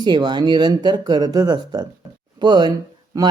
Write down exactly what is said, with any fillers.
सेवा निरंतर करतच असतात. पण